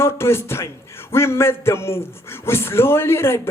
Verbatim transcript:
not waste time. We made the move. We slowly ride back.